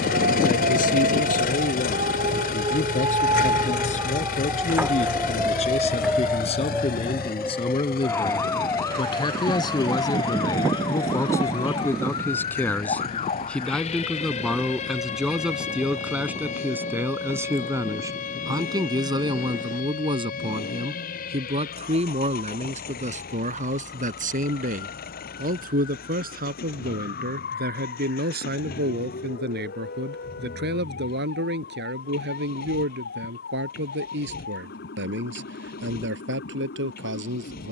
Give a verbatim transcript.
Like this season, sorry, yeah, the fox would have got small fortune indeed, and the chase had put himself remained in summer living. But happy as he was in the lake, Blue Fox was not without his cares. He dived into the burrow, and the jaws of steel clashed at his tail as he vanished. Hunting easily, and when the mood was upon him, he brought three more lemons to the storehouse that same day. All through the first half of the winter, there had been no sign of a wolf in the neighborhood, the trail of the wandering caribou having lured them far to the eastward. Lemmings and their fat little cousins